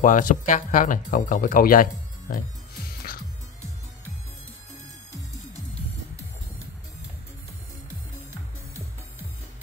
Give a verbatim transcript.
qua xúc cát khác này, không cần phải câu dây. Đấy.